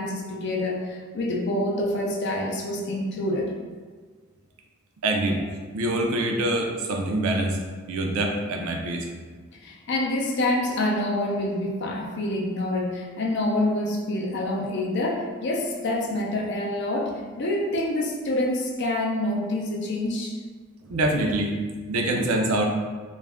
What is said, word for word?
dances together with both of our styles was included. Agreed. We all create uh, something balanced, your depth and my pace. And these times are no one will be fi- feel ignored and no one will feel alone either. Yes, that's matter a lot. Do you think the students can notice the change? Definitely. They can sense out